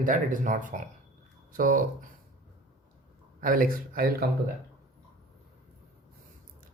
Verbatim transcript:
that it is not found. So I will exp- I will come to that.